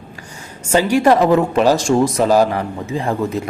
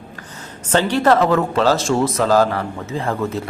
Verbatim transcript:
ಸಂಗೀತ ಅವರು ಬಹಳಷ್ಟು ಸಲ ನಾನು ಮದುವೆ ಆಗೋದಿಲ್ಲ,